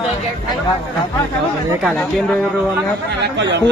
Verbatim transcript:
บรรยากาศหลังเกมโดยรวมนะครับ